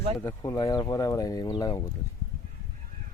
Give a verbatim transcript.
খোলা যাওয়ার পরে আবার এমন লাগাম করতেছি।